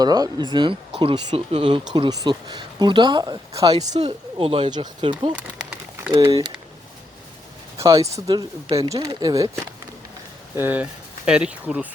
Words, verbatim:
Üzüm kurusu, kurusu. Burada kayısı olacaktır bu. E, kayısıdır bence. Evet. E, erik kurusu.